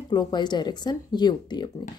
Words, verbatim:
Clockwise direction ये होती है अपनी।